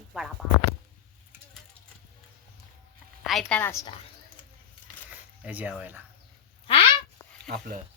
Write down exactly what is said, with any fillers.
वडापाव आयता नाश्ता जेवायला हा आपलं